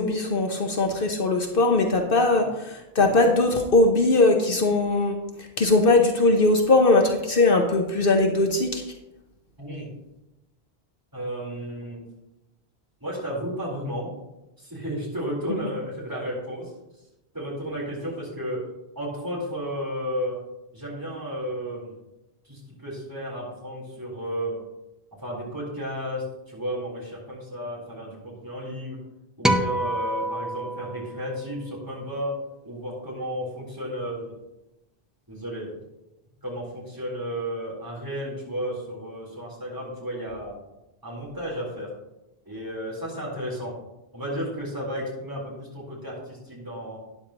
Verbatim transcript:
hobbies sont, sont centrés sur le sport, mais t'as pas, t'as pas d'autres hobbies qui sont, qui sont pas du tout liés au sport, même un truc, tu sais, un peu plus anecdotique. Oui. Euh, moi, je t'avoue pas vraiment. C'est- Je te retourne euh, la réponse. Je te retourne la question parce que, entre autres, euh, j'aime bien euh, tout ce qui peut se faire, apprendre sur euh, enfin, des podcasts, tu vois, m'enrichir comme ça, à travers du contenu en ligne, ou bien, euh, par exemple, faire des créatives sur Canva, ou voir comment fonctionne, euh, désolé, comment fonctionne euh, un réel, tu vois, sur, euh, sur Instagram, tu vois, il y a un montage à faire. Et euh, ça, c'est intéressant. On va dire que ça va exprimer un peu plus ton côté artistique dans,